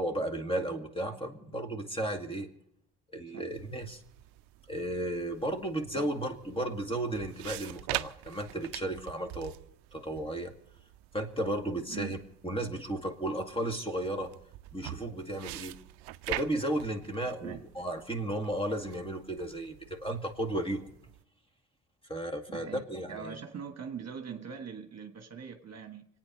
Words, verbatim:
سواء بقى بالمال او بتاع، فبرضه بتساعد الايه ال- الناس. آه، برضه بتزود برضه برضه بتزود الانتماء للمجتمع لما انت بتشارك في اعمال تو- تطوعيه. فانت برضه بتساهم والناس بتشوفك، والاطفال الصغيره بيشوفوك بتعمل ايه، فده بيزود الانتماء، تمام. وعارفين ان هم اه لازم يعملوا كده، زي بتبقى انت قدوه ليهم. ف- ده فده حقيقي، يعني انا يعني شايف ان هو كان بيزود الانتباه لل- للبشريه كلها يعني.